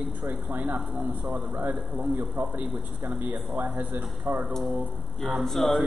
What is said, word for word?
tree cleanup along the side of the road along your property, which is going to be a fire hazard corridor. Yeah, um, so